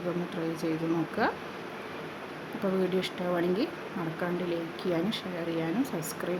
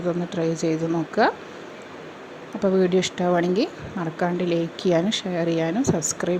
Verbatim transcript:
ഇതൊന്ന് ട്രൈ ചെയ്ത് നോക്കുക. അപ്പോൾ വീഡിയോ ഇഷ്ടമാവുകയാണെങ്കിൽ മറക്കാണ്ട് ലൈക്ക് ചെയ്യാനും ഷെയർ ചെയ്യാനും സബ്സ്ക്രൈബ്